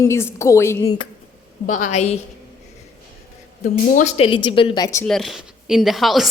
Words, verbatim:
is going by the most eligible bachelor in the house.